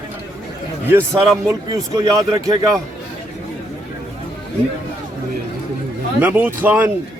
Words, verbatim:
ये सारा मुल्क भी उसको याद रखेगा। महमूद खान